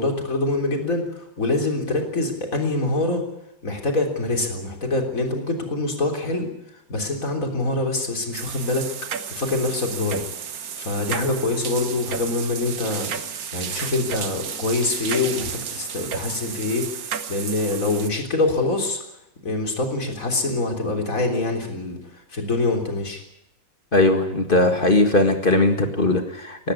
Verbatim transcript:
التكرار ده مهم جدا، ولازم تركز انهي مهاره محتاجه تمارسها ومحتاجه، لان انت ممكن تكون مستواك حلو بس انت عندك مهاره بس بس مش واخد بالك وفاكر نفسك هوايه. فدي حاجه كويسه برضه وحاجه مهمه ان انت يعني تشوف انت كويس في ايه ومحتاج تحسن في ايه، لان لو مشيت كده وخلاص مستواك مش هيتحسن وهتبقى بتعاني يعني في ال- في الدنيا وانت ماشي. ايوه، انت حقيقي فعلا الكلام اللي انت بتقوله ده.